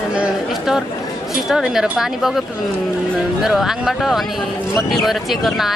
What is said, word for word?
store sister मेरो पानी बग्यो मेरो आङबाट अनि मती गएर चेक गर्न